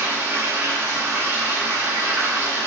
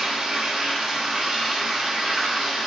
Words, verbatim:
(no speech)